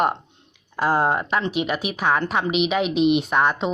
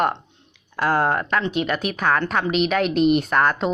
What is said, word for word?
ตั้งจิตอธิษฐานทำดีได้ดีสาธุ